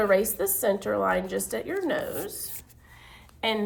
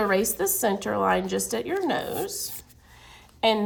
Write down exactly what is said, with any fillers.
Erase the center line just at your nose. And